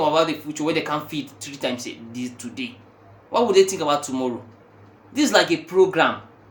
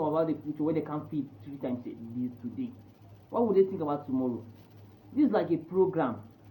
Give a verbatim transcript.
about the future where they can't feed three times a day today. What would they think about tomorrow? This is like a program.